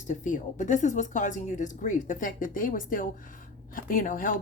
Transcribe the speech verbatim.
to feel. But this is what's causing you this grief. The fact that they were still, you know, held